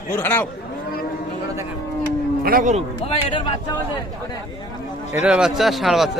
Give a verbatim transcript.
গরু হারাও হারাও গরু। এটার বাচ্চা ষাঁড় বাচ্চা।